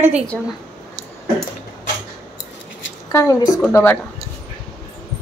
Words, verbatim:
ଦେଇଛ ନା କାହିଁ ବିସ୍କୁଟ ଡବାଟା